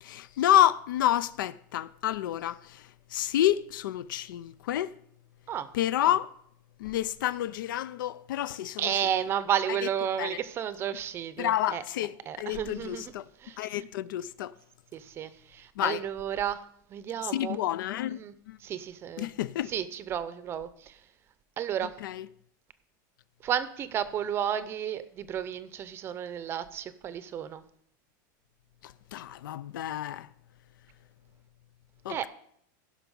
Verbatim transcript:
No, no, aspetta. Allora, sì, sono cinque, oh. però ne stanno girando, però sì, sono Eh, cinque. ma vale Hai quello, detto quelli che bene. sono già usciti. Brava, Eh, sì, eh, hai detto eh. giusto. Hai detto giusto. Sì, sì. Vai. Allora, Sii vediamo. buona, eh? Mm, Sì, sì, sì, sì, ci provo, ci provo. Allora, Ok. quanti capoluoghi di provincia ci sono nel Lazio e quali sono? Dai, vabbè. Ok. Eh,